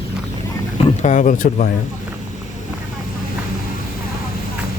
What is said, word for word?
พาเบิ่งชุดใหม่